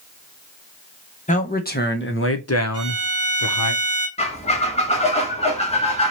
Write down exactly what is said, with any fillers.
Count returned and laid down behind